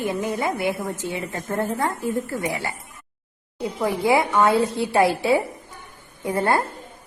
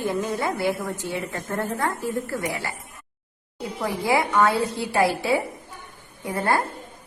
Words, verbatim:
எண்ணெயில வேக வச்சு எடுத்த பிறகுதான் இதுக்கு வேலை. இப்போ இங்க ஆயில் ஹீட் ஆயிட்டு இதுல